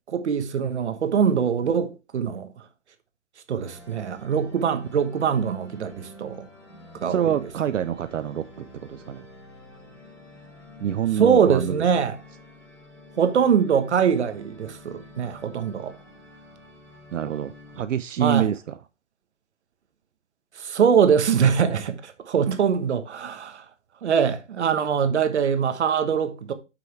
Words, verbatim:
コピーするのはほとんどロックの人ですね。ロックバン、ロックバンドのギタリストがそれは多いです。海外の方のロックってことですかね。日本のそうでバンすドですか。ね。ほとんど海外ですね。ほとんど。なるほど。激しいはめでい。すか。そうですね。ほとんど。ええ、あの、大体、まあ、ハードロックと